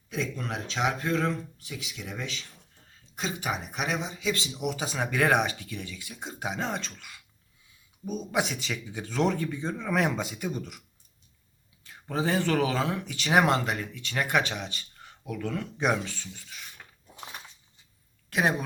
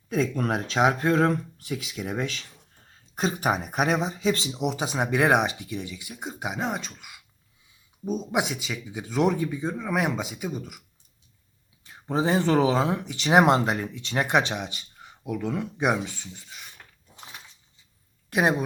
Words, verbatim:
Direkt bunları çarpıyorum. sekiz kere beş. kırk tane kare var. Hepsinin ortasına birer ağaç dikilecekse kırk tane ağaç olur. Bu basit şeklidir. Zor gibi görünür ama en basiti budur. Burada en zor olanın içine mandalin, içine kaç ağaç olduğunu görmüşsünüzdür. Gene bu